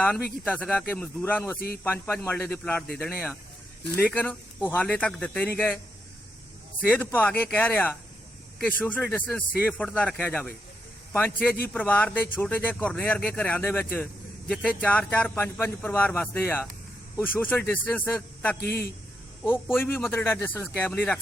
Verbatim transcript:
ਐਲਾਨ ਵੀ ਕੀਤਾ ਸੀਗਾ ਕਿ ਮਜ਼ਦੂਰਾਂ ਨੂੰ ਅਸੀਂ ਪੰਜ ਪੰਜ ਮਰਲੇ ਦੇ ਪਲਾਟ ਦੇ ਦੇਣੇ ਆ, ਲੇਕਿਨ ਉਹ ਹਾਲੇ ਤੱਕ ਦਿੱਤੇ ਨਹੀਂ ਗਏ। ਸਿਹਤ ਵਿਭਾਗ ਇਹ ਕਹਿ ਰਿਹਾ ਕਿ ਸੋਸ਼ਲ ਡਿਸਟੈਂਸ ਛੇ ਫੁੱਟ ਦਾ ਰੱਖਿਆ ਜਾਵੇ। ਪੰਜ ਛੇ ਜੀ ਪਰਿਵਾਰ ਦੇ ਛੋਟੇ ਜਿਹੇ ਘੁਰਨੇ ਵਰਗੇ ਘਰਾਂ ਦੇ ਵਿੱਚ ਜਿੱਥੇ ਚਾਰ ਚਾਰ ਪੰਜ ਪੰਜ ਪਰਿਵਾਰ ਵਸਦੇ ਆ, ਉਹ ਸੋਸ਼ਲ ਡਿਸਟੈਂਸ ਤਾਂ ਕੀ ਉਹ ਕੋਈ ਵੀ ਮਤਲਬ ਜਿਹੜਾ ਡਿਸਟੈਂਸ ਕਾਇਮ ਨਹੀਂ ਰੱਖ